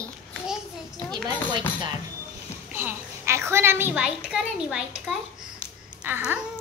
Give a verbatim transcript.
এবার হোয়াইট কার। হ্যাঁ, এখন আমি হোয়াইট কার আনি, হোয়াইট কার। আহা